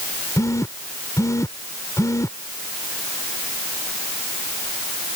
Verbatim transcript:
(no speech)